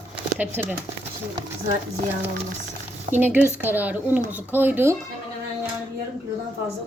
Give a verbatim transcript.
Tabii tabii. Şimdi ziyan olmaz. Yine göz kararı unumuzu koyduk. Hemen hemen yani yarım kilodan fazla